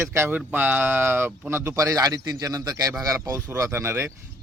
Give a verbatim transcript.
काय होईल, पुन्हा दुपारी अडीच तीनच्या नंतर काही भागाला पाऊस सुरुवात होणार आहे.